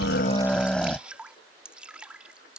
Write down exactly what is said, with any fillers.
(no speech)